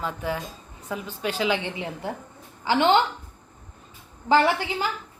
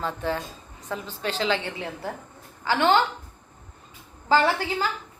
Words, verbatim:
ಮತ್ತು ಸ್ವಲ್ಪ ಸ್ಪೆಷಲ್ ಆಗಿರಲಿ ಅಂತ. ಅನು ಬಾಳ ತೆಗಿಮ್ಮ.